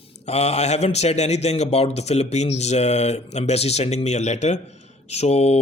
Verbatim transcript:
Uh, I haven't said anything about the Philippines uh, embassy sending me a letter. So